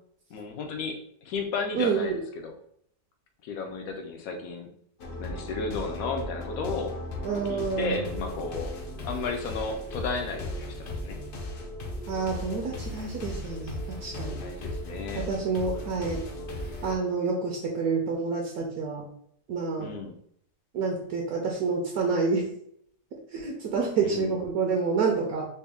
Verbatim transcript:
もう本当に頻繁にではないですけど、うん、気が向いた時に最近何してるどうなのみたいなことを聞いて、まあこうあんまりその途絶えないようにしてますね。ああ、友達大事ですよね。確かに。大事ですね。私もはいあのよくしてくれる友達たちはまあ、うん、なんていうか私の拙い拙い中国語でもなんとか